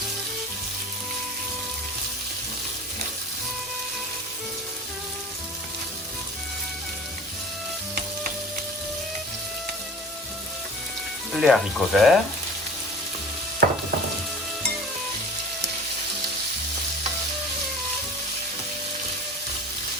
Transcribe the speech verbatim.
Les haricots verts.